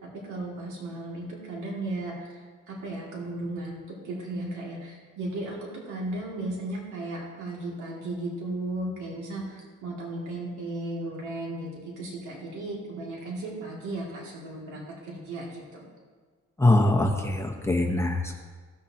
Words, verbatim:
Tapi kalau pas malam itu kadang ya, apa ya, keburu ngantuk gitu ya, Kak, ya. Jadi aku tuh kadang biasanya kayak pagi-pagi gitu, kayak misal motongin tempe, goreng, gitu-gitu sih, Kak. Jadi kebanyakan sih pagi ya, Kak, sebelum berangkat kerja gitu. Oh, oke oke. Nah